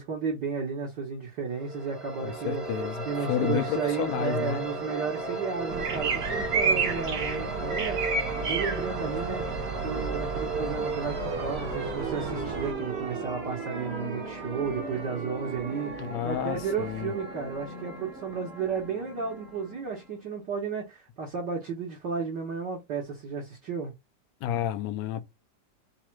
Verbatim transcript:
esconder bem ali nas suas indiferenças e acabaram com certeza. Que foram bem profissionais, aí, né? É, nos melhores seriados, né, cara? Porque eu falando, né? Eu lembrando ali, né? Aquele programa que vai falar, se você assistia, que ele começava a passar ali no Multishow, depois das onze ali. Ah, até virou filme, cara. Eu acho que a produção brasileira é bem legal, inclusive. Eu acho que a gente não pode, né, passar batido de falar de Minha Mãe é uma Peça. Você já assistiu? Ah, Mamãe é uma